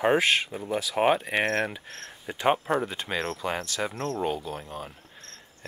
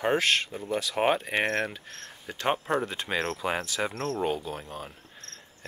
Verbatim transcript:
harsh, a little less hot, and the top part of the tomato plants have no roll going on.